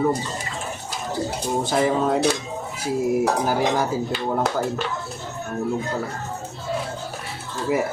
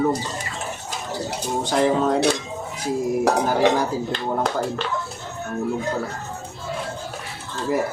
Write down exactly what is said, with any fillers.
log. So sayang mga idol kasi inarya natin pero walang pain. Ang ulog pala. Okay.